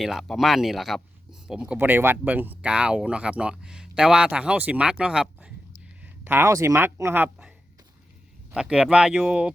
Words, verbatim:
นี่แหละประมาณนี้แหละครับผมก็บริวัดเบิ้งกาวเนาะครับเนาะแต่ว่าถ้าเฮาสิมักเนาะครับถ้าเฮาสิมักเนาะครับถ้าเกิดว่าอยู่